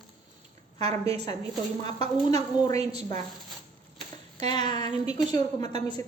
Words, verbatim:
Parang besan. Ito, yung mga paunang orange ba. Kaya hindi ko sure kung matamis ito.